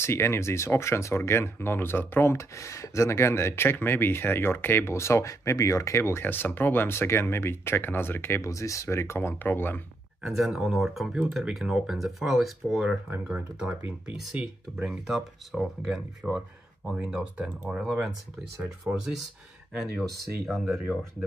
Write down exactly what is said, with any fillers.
see any of these options, or again none of that prompt, then again uh, check maybe uh, your cable. So maybe your cable has some problems. Again, maybe check another cable. This is a very common problem. And then on our computer we can open the file explorer. I'm going to type in P C to bring it up. So again, if you are on Windows ten or eleven, simply search for this and you'll see under your